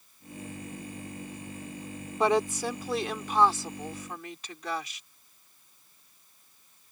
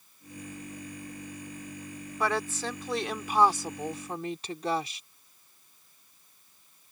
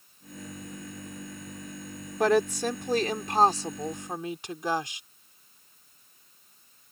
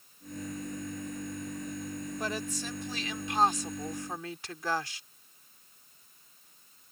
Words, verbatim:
But it's simply impossible for me to gush.